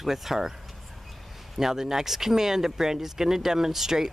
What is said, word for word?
with her. Now the next command that Brandy's going to demonstrate